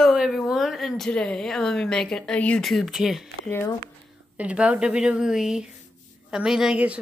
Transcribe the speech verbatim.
Hello everyone, and today I'm going to be making a YouTube channel. It's about W W E. I may not get